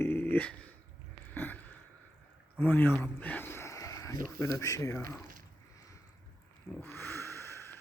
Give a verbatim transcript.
Aman ya Rabbi. Yok böyle bir şey ya. Of.